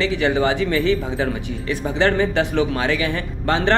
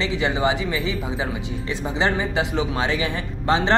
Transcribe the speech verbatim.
कि जल्दबाजी में ही भगदड़ मची है। इस भगदड़ में दस लोग मारे गए हैं। बांद्रा